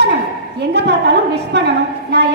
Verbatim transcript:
எங்க பார்த்தாலும் விஷ் பண்ணணும். நான்